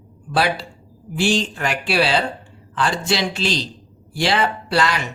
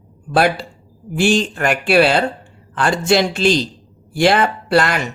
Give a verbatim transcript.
but we require urgently a plan